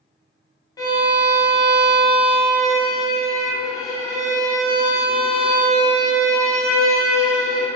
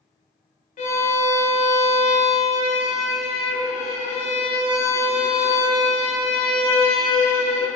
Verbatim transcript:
(no speech)